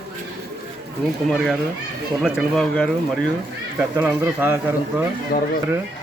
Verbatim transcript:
room Kumar గారు, కుర్ల చంద్రబాబు గారు మరియు పెద్దలందరూ సహకారంతో